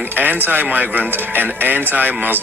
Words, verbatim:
anti-migrant and anti-Muslim